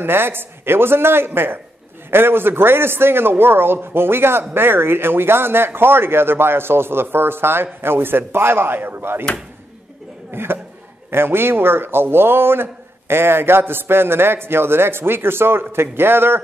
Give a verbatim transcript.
next, it was a nightmare. And it was the greatest thing in the world when we got married and we got in that car together by ourselves for the first time and we said, bye-bye, everybody. And we were alone and got to spend the next, you know, the next week or so together.